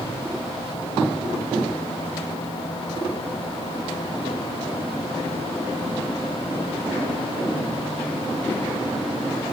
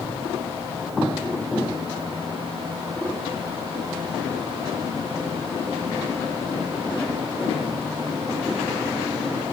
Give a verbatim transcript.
(no speech)